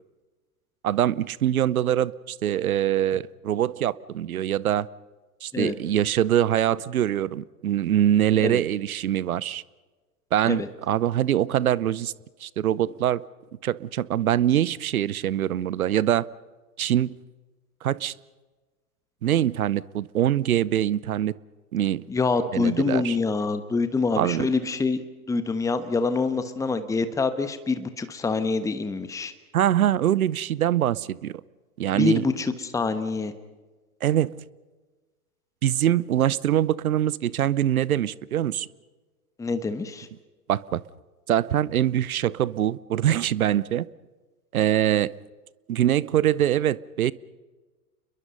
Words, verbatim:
Adam üç milyon dolara işte e, robot yaptım diyor ya da işte Evet. yaşadığı hayatı görüyorum. N- nelere Evet. erişimi var. Ben Evet. abi hadi o kadar lojistik işte robotlar uçak uçak ama ben niye hiçbir şeye erişemiyorum burada? Ya da Çin kaç ne internet bu? on gigabayt internet mi Ya duydum onu denediler? ya. Duydum abi. Abi Şöyle bir şey duydum. Ya- yalan olmasın ama G T A beş bir buçuk saniyede inmiş. ha ha öyle bir şeyden bahsediyor. Bir Yani buçuk saniye. evet. Bizim Ulaştırma Bakanımız geçen gün ne demiş biliyor musun? Ne demiş? Bak bak. Zaten en büyük şaka bu buradaki bence. Ee, Güney Kore'de evet